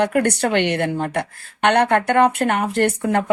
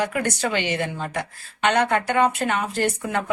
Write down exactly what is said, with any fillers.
వరకు డిస్టర్బ్ అయ్యేది అనమాట. అలా కట్టర్ ఆప్షన్ ఆఫ్ చేసుకున్నప్పుడు